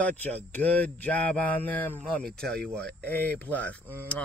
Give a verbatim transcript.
Such a good job on them. Let me tell you what, A plus.